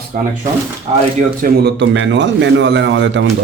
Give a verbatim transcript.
Connection. আর এটি হচ্ছে মূলত ম্যানুয়াল, ম্যানুয়ালের আমাদের তেমন